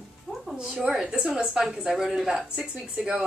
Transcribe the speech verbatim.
Sure. This one was fun because I wrote it about six weeks ago.